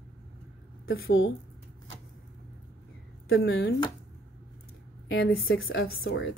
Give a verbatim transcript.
the Fool, the Moon, and the Six of Swords.